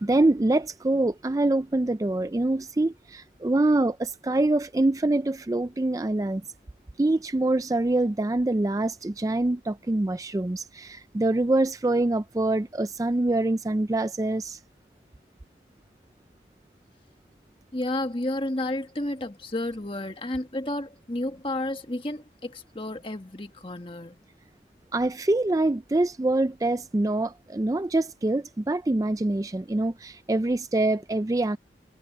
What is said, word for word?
Then let's go. I'll open the door. You know, see? Wow, a sky of infinite floating islands, each more surreal than the last giant talking mushrooms. The rivers flowing upward, a sun wearing sunglasses. Yeah, we are in the ultimate absurd world, and with our new powers, we can explore every corner. I feel like this world tests not, not just skills but imagination. You know, every step, every act.